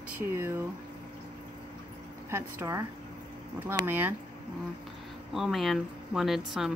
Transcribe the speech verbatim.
to pet store with Little Man. Little Man wanted some